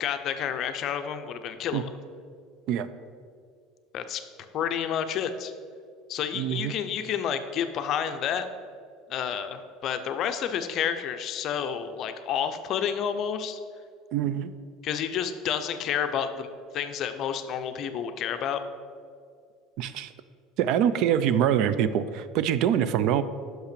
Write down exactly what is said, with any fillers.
got that kind of reaction out of him would have been Kilowa. Yeah. That's pretty much it. So you, mm-hmm. you can you can like get behind that, uh, but the rest of his character is so like off-putting almost, because mm-hmm. he just doesn't care about the things that most normal people would care about. I don't care if you're murdering people, but you're doing it from no